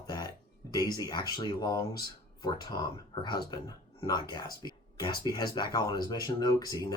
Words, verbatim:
that Daisy actually longs for Tom, her husband, not Gatsby. Gatsby heads back out on his mission though, because he